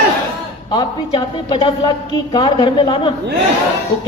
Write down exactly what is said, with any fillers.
आप भी चाहते पचास लाख की कार घर में लाना?